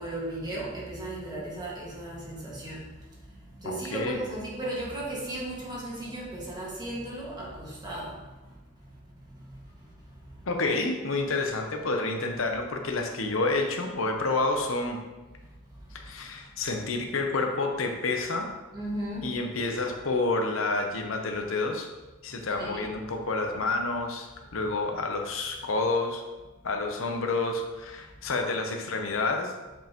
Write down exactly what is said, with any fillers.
o de hormigueo, empieza a generar esa, esa sensación. Entonces sí lo puedes Ok. hacer así, pero yo creo que sí es mucho más sencillo empezar haciéndolo acostado. Ok, muy interesante, podría intentarlo porque las que yo he hecho o he probado son sentir que el cuerpo te pesa Ujú. y empiezas por las yemas de los dedos y se te va moviendo un Sí. poco a las manos, luego a los codos, a los hombros, o sea, desde las extremidades